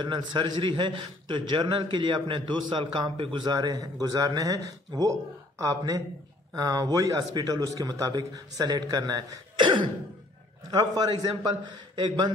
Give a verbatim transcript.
General surgery है तो journal के लिए आपने दो साल कहाँ पे गुजारे गुजारने हैं वो आपने वही हॉस्पिटल उसके मुताबिक सेलेक्ट करना है। अब फॉर एग्जांपल एक बंदा